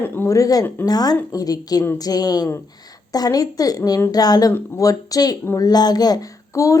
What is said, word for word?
முருகன் நான் இருக்கின்றேன். தனித்து நின்றாலும் ஒற்றை முள்ளாக கூர்